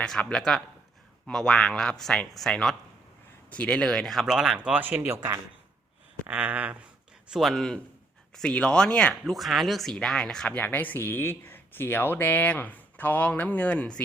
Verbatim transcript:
นะครับแล้วก็มาวางแล้วครับใส่ใส่น็อตขี่ได้เลยนะครับล้อหลังก็เช่นเดียวกันอ่าส่วนสีล้อเนี่ยลูกค้าเลือกสีได้นะครับอยากได้สีเขียวแดงทองน้ำเงินสี